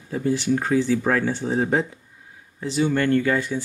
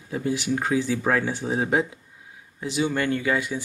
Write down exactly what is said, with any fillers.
Let me just increase the brightness a little bit. If I zoom in, you guys can